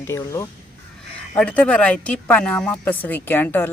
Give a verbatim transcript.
വേണ്ടിയുള്ളൂ. അടുത്ത variety Panama പെസവിക്ക കേട്ടോ.